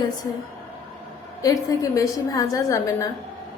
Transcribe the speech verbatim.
গেছে, এর থেকে বেশি ভাজা যাবে না।